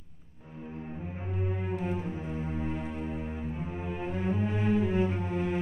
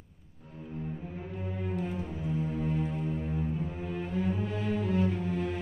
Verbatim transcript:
(no speech)